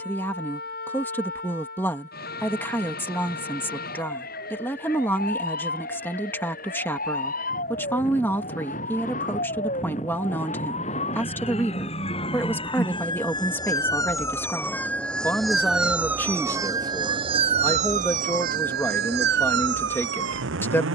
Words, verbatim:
to the avenue, close to the pool of blood, by the coyotes long since looked dry. It led him along the edge of an extended tract of chaparral, which, following all three, he had approached at a point well known to him, as to the reader, where it was parted by the open space already described. Fond as I am of cheese, therefore, I hold that George was right in declining to take any. Step